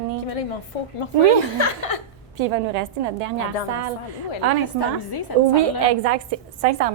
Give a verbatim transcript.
Mais là, il m'en faut, il m'en faut. Oui. Puis il va nous rester notre dernière, dernière salle. salle. Ouh, elle Honnêtement, est amusée, cette oui, salle-là. Exact. Sincèrement,